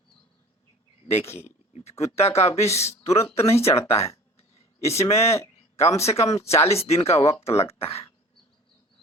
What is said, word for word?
देखिए, कुत्ता का विष तुरंत नहीं चढ़ता है, इसमें कम से कम चालीस दिन का वक्त लगता है।